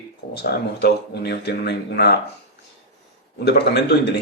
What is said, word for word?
Como sabemos, Estados Unidos tiene una, una, un departamento de inteligencia